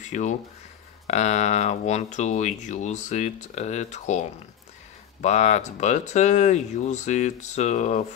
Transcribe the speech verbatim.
if you uh, want to use it at home, but better use it uh,